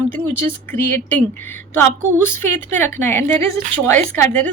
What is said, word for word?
something which is creating, तो आपको उस फेथ पे रखना है. And there is a choice card, there